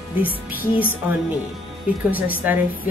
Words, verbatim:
this peace on me because I started feeling